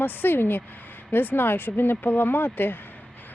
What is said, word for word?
масивні. Не знаю, щоб і не поламати.